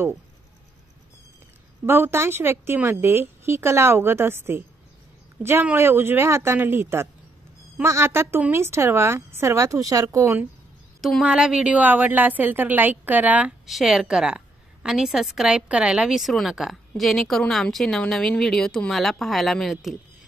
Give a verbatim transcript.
बहुतांश व्यक्तीमध्ये ही कला अवगत असते, ज्यामुळे उजव्या हाताने लिहितात। मग आता तुम्हीच ठरवा सर्वात हुशार कोण। तुम्हाला व्हिडिओ आवडला असेल तर लाईक करा, शेअर करा आणि सबस्क्राईब करायला विसरू नका, जेणेकरून आमचे नवनवीन व्हिडिओ तुम्हाला पाहायला मिळतील।